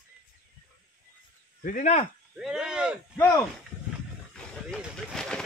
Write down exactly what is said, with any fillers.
Ready na? Ready! Go!